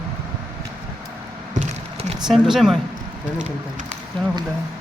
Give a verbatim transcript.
Same to same है, दोनों खुलता है, दोनों खुलता है।